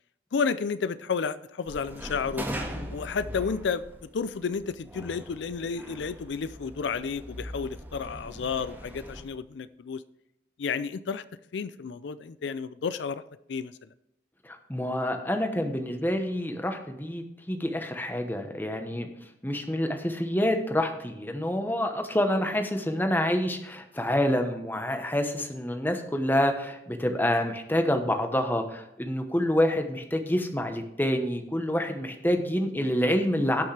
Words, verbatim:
كونك إن أنت بتحاول بتحافظ على مشاعره، وحتى وأنت بترفض إن أنت تدّي له لقيته لإن ل لقيته بيلِف ويدور عليك وبيحاول يخترع أعذار وحاجات عشان ياخد منك فلوس، يعني أنت راحتك فين في الموضوع ده؟ أنت يعني ما بتدوّرش على راحتك ليه مثلًا؟ ما أنا كان بالنسبة لي راحتي دي تيجي آخر حاجة، يعني مش من الأساسيات راحتي، إنه هو أصلًا أنا حاسس إن أنا عايش في عالم وع حاسس إنه الناس كلّها بتبقى محتاجة لبعضها، إنه كل واحد محتاج يسمع للتاني، كل واحد محتاج ينقل العلم اللي ع